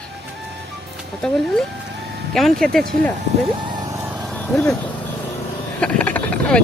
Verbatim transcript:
কথা বলবি? কেমন খেতে ছিল? বলবে তো?